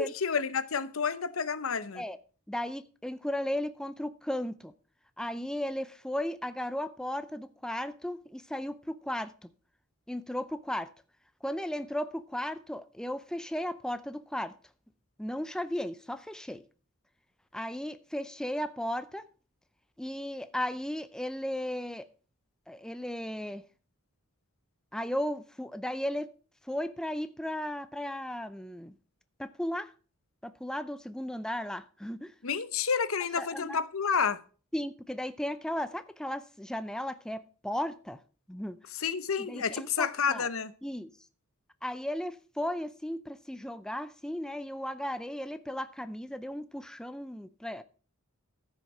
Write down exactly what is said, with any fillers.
Sentiu, ele ainda tentou ainda pegar mais, né? É, daí eu encurralei ele contra o canto. Aí ele foi, agarrou a porta do quarto e saiu pro quarto. Entrou pro quarto. Quando ele entrou pro quarto, eu fechei a porta do quarto. Não chaveei, só fechei. Aí fechei a porta e aí ele... ele aí eu... Daí ele foi para ir para para pular. Para pular do segundo andar lá. Mentira que ele ainda foi tentar pular. Sim, porque daí tem aquela... Sabe aquela janela que é porta? Sim, sim. É tipo sacada, né? Isso. Aí ele foi, assim, para se jogar, assim, né? E eu agarrei ele pela camisa, dei um puxão pra...